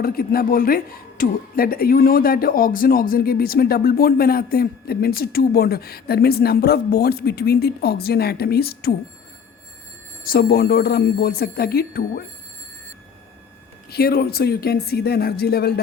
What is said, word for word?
Order कितना बोल रहे, to. That you know that oxygen oxygen के बीच में डबल बॉन्ड बनाते हैं. That means to bond. That means number of bonds between the oxygen atom is to. So bond order हम बोल सकता कि टू है. Here also you can see the energy level